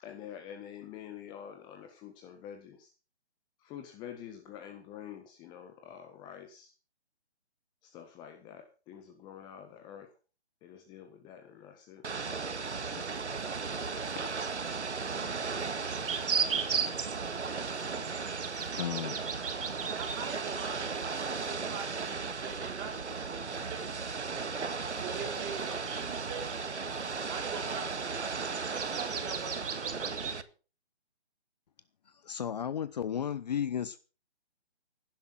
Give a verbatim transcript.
and they and they mainly on on the fruits and veggies, fruits, veggies, and grains. You know, uh, rice, stuff like that. Things are growing out of the earth. They just deal with that, and that's it. So I went to one vegan